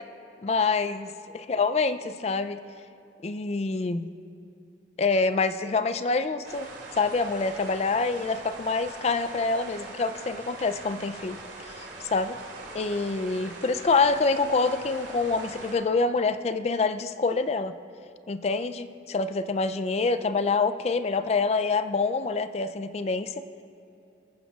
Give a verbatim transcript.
Mas realmente, sabe? E é, mas realmente não é justo, sabe? A mulher trabalhar e ainda ficar com mais carga pra ela mesma, que é o que sempre acontece quando tem filho, sabe? E por isso que eu eu também concordo que com o homem ser provedor e a mulher ter a liberdade de escolha dela. Entende? Se ela quiser ter mais dinheiro, trabalhar, ok, melhor pra ela e é bom a mulher ter essa independência.